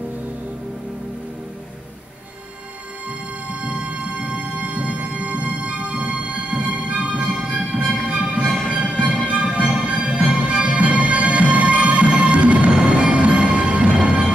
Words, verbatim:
(no speech)